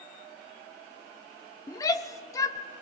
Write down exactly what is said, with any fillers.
Mister